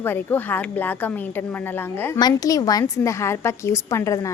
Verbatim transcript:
வரைக்கும் ஹேர் பிளாக்காக மெயின்டைன் பண்ணலாங்க. மந்த்லி ஒன்ஸ் இந்த ஹேர் பேக் யூஸ் பண்ணுறதுனால